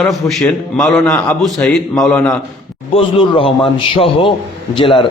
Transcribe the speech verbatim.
মোশাররফ হোসেন, মাওলানা আবু সাঈদ, মাওলানা বজলুর রহমান সহ জেলার